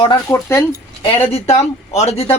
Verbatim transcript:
order করতেন, অ্যাডে দিতাম, order দিতাম